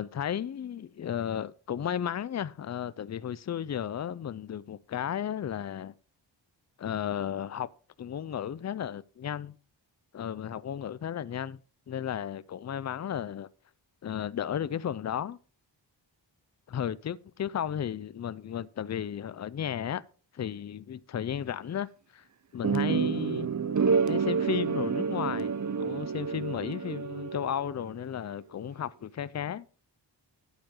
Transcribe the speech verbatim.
Thấy ờ, cũng may mắn nha. Ờ, tại vì hồi xưa giờ á, mình được một cái á là ờ, học ngôn ngữ khá là nhanh. Ờ, mình học ngôn ngữ khá là nhanh nên là cũng may mắn là ờ, đỡ được cái phần đó. Hồi trước chứ không thì mình mình tại vì ở nhà á thì thời gian rảnh á mình hay hay xem phim rồi nước ngoài, cũng xem phim Mỹ, phim châu Âu rồi nên là cũng học được khá khá.